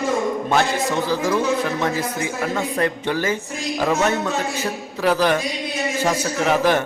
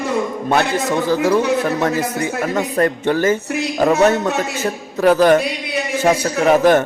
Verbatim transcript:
ಮಾಜಿ ಸಂಸದರು ಸನ್ಮಾನ್ಯ ಶ್ರೀ ಅಣ್ಣಾಸಾಹೇಬ್ ಜೊಲ್ಲೆ, ಅರಬಾವಿ ಮತಕ್ಷೇತ್ರದ ಶಾಸಕರಾದ